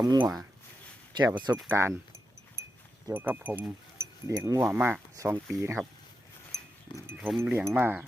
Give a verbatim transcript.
งัวแชร์ประสบการณ์เกี่ยวกับผมเลี้ยงงัวมาสองปีนะครับผมเลี้ยงมา